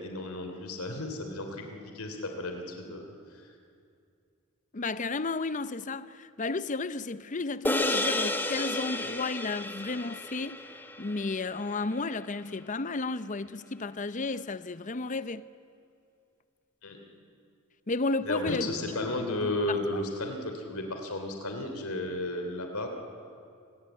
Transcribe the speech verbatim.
énormément de vues, ça, ça devient très compliqué si t'as pas l'habitude. Bah carrément, oui, non, c'est ça. Bah lui, c'est vrai que je sais plus exactement te dire euh, quels endroits il a vraiment fait, mais euh, en un mois, il a quand même fait pas mal, hein. Je voyais tout ce qu'il partageait et ça faisait vraiment rêver. Mais bon, le Mais pauvre, en il a eu plus, c'est pas loin de, de partout. l'Australie, toi qui voulais partir en Australie, j'ai là-bas.